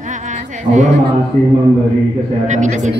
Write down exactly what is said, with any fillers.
Allah masih memberi kesehatan.